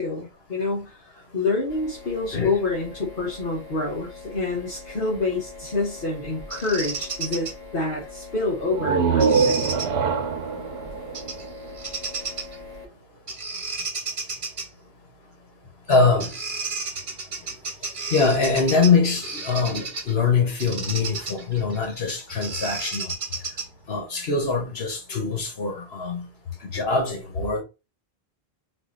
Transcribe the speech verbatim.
You know, learning spills over into personal growth, and skill-based system encourage this, that spill over, I would say. Um, yeah, and, and that makes um, learning feel meaningful. You know, not just transactional. Uh, skills aren't just tools for um, jobs anymore.